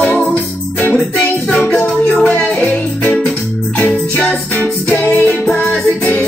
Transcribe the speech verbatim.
when things don't go your way. Just stay positive.